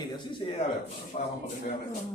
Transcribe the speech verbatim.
Y así se llega a ver. Vamos a poner